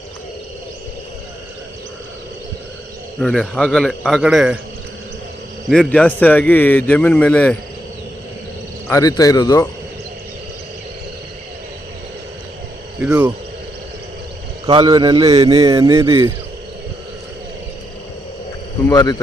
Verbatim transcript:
ನೋಡಿ ಆಗಲೇ ಆ ಕಡೆ ನೀರು ಜಾಸ್ತಿ ಆಗಿ ಜಮೀನ್ ಮೇಲೆ ಹರಿತಾ ಇರೋದು. ಇದು ಕಾಲುವೆನಲ್ಲಿ ನೀರು ತುಂಬ ಹರಿತಾ